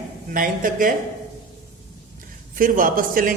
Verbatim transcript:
nine तक गए, फिर वापस चलेंगे